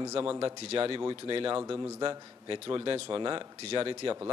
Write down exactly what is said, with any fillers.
Aynı zamanda ticari boyutunu ele aldığımızda petrolden sonra ticareti yapılan